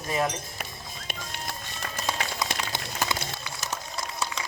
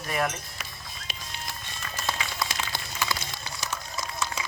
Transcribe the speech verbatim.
చేయాలి.